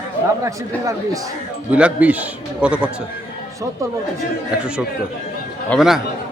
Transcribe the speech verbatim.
দাম রাখছি দুই লাখ বিশ। দুই লাখ বিশ কত করছে? সত্তর বলতেছে। একশো সত্তর হবে না?